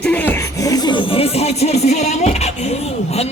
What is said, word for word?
This is our church.